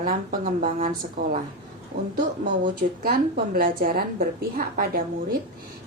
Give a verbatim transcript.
dalam pengembangan sekolah. Untuk mewujudkan pembelajaran berpihak pada murid,